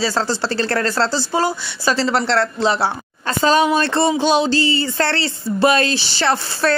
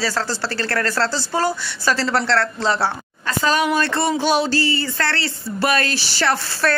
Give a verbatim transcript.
seratus empat tinggal kira ada seratus sepuluh, starting depan karet belakang. Assalamualaikum, Cloudy series by Chef